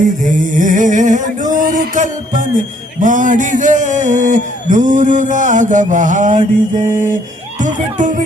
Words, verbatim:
ನೂರು ಕಲ್ಪನೆ ಮಾಡಿದೆ, ನೂರು ರಾಗ ಹಾಡಿದೆ.